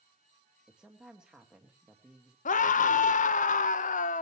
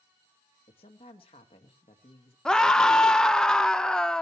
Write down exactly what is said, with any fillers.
It sometimes happened that these Ah!